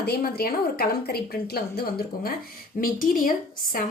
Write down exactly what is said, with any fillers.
அதே மாதிரியான ஒரு கலம்கரி பிரிண்ட்டில் வந்து வந்திருக்குங்க. மெட்டீரியல் செம்